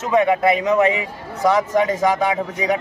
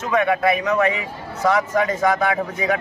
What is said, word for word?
सुबह का टाइम है भाई, सात साढ़े सात आठ बजे का